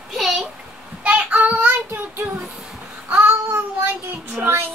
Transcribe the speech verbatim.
pink. They all want to do. All want to try.